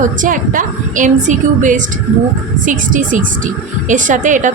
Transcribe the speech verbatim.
হচ্ছে একটা MCQ based বুক sixty sixty এর সাথে এটা